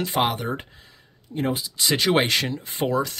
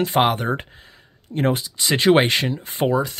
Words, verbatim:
fathered, you know, situation for